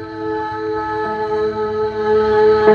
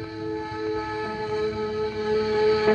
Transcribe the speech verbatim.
(no speech)